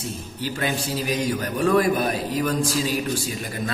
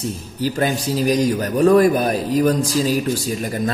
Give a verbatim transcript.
C E prime C ની value ભાઈ બોલો ભાઈ ઈ વન સી ને ઈ ટુ સી એટલે કે